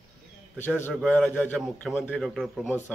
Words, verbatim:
तसेच गोवा राज्याचे मुख्यमंत्री डॉक्टर प्रमोद